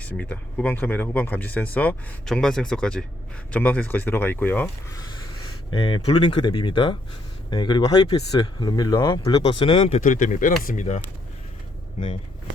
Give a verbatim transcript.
있습니다. 후방 카메라, 후방 감지 센서, 정반 센서까지, 전방 센서까지 들어가 있고요. 예, 블루링크 내비입니다. 예, 그리고 하이패스 룸밀러, 블랙박스는 배터리 때문에 빼놨습니다. 네.